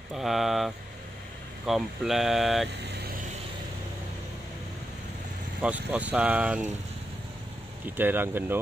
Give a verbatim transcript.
Pak komplek kos-kosan di daerah Geno.